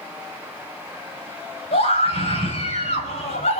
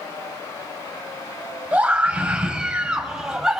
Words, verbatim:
(no speech)